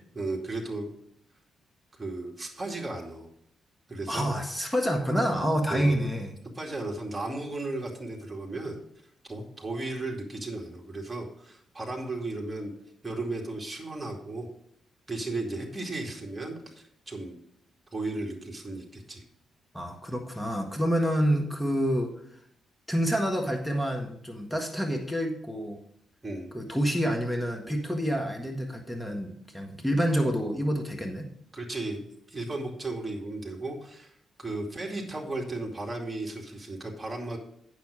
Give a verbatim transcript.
어, 그래도 그 습하지가 않아. 그래서 아, 습하지 않구나. 아, 어, 다행이네. 습하지 않아서 나무 그늘 같은 데 들어가면 더, 더위를 느끼지는 않아. 그래서 바람 불고 이러면 여름에도 시원하고 대신에 이제 햇빛에 있으면 좀 더위를 느낄 수는 있겠지. 아, 그렇구나. 그러면은 그 등산하러 갈 때만 좀 따뜻하게 껴입고 음. 그 도시 아니면은 빅토리아 아일랜드 갈 때는 그냥 일반적으로 입어도 되겠네. 그렇지. 일반 목적으로 입으면 되고 그 페리 타고 갈 때는 바람이 있을 수 있으니까 바람